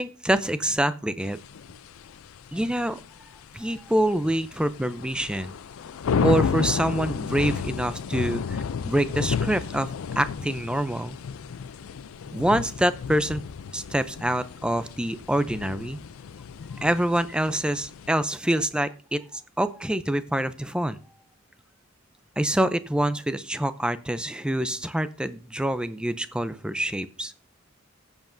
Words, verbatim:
think that's exactly it. You know, people wait for permission or for someone brave enough to break the script of acting normal. Once that person steps out of the ordinary, everyone else's else feels like it's okay to be part of the fun. I saw it once with a chalk artist who started drawing huge colorful shapes.